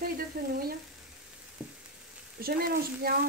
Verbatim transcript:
Feuille de fenouil. Je mélange bien.